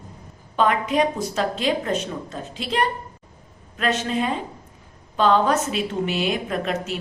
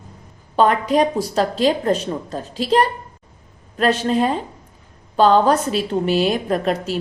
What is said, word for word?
पाठ्य पुस्तक के प्रश्नोत्तर। ठीक है, प्रश्न है, पावस ऋतु में प्रकृति